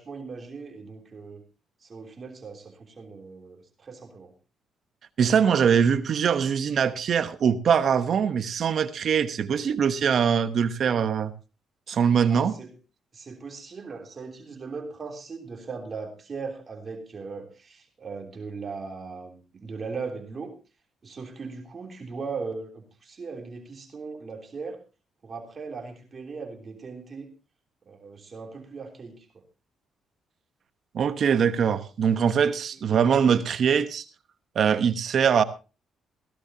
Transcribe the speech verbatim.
vachement imagé et donc heu, ça au final ça ça fonctionne, heu, s très simplement. Et ça, moi, j'avais vu plusieurs usines à pierre auparavant, mais sans mode create. C'est possible aussi euh, de le faire euh, sans le mode, Alors non? c'est c'est possible, ça utilise le même principe de faire de la pierre avec, heu heu, de la de la lave et de l'eau. Sauf que du coup, tu dois, heu, pousser avec des pistons la pierre pour après la récupérer avec des T N T. Heu, c'est un peu plus archaïque, quoi. Ok, d'accord. Donc, en fait, vraiment, le mode create, euh, il te sert à